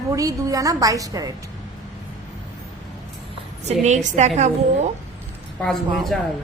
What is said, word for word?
ভরি দুই আনা বাইশ ক্যারেট। নেক্সট দেখাবো পাঁচ ভরি চার।